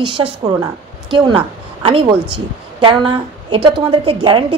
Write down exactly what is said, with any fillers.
বিশ্বাস করো না, কেউ না, আমি বলছি, কেননা এটা তোমাদেরকে গ্যারান্টি